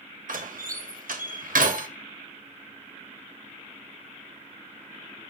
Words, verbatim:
(no speech)